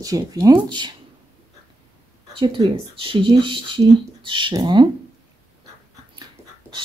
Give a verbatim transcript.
dziewięć, gdzie tu jest trzydzieści trzy,